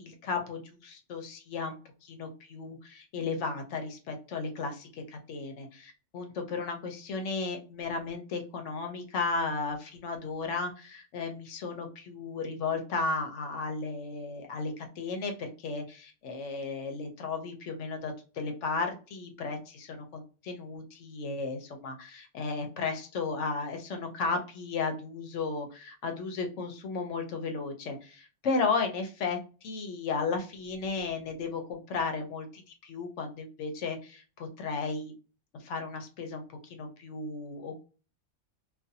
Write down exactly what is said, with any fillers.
il capo giusto sia un pochino più elevata rispetto alle classiche catene. Punto per una questione meramente economica, fino ad ora, ehm, mi sono più rivolta a alle alle catene perché, ehm, le trovi più o meno da tutte le parti, i prezzi sono contenuti e insomma è presto a e sono capi ad uso ad uso e consumo molto veloce. Però in effetti alla fine ne devo comprare molti di più, quando invece potrei fare una spesa un pochino più o